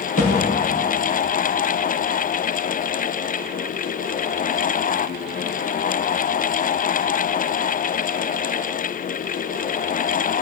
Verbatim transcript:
(no speech)